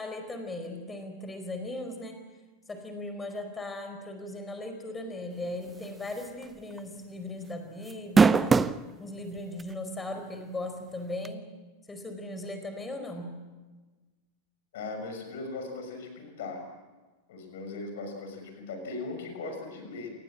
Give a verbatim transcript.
ali também, ele tem três aninhos, né? Só que minha irmã já tá introduzindo a leitura nele. Aí ele tem vários livrinhos, livrinhos da Bíblia, uns livrinhos de dinossauro que ele gosta também. Seus sobrinhos lê também ou não? Ah, meus sobrinhos gostam bastante de pintar. Os meus eles gostam bastante de pintar. Tem um que gosta de ler.